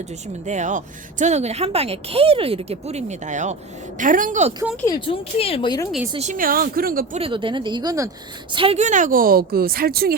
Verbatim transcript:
주시면 돼요. 저는 그냥 한 방에 K를 이렇게 뿌립니다요. 다른 거 콩킬, 중킬 뭐 이런 게 있으시면 그런 거 뿌려도 되는데 이거는 살균하고 그 살충이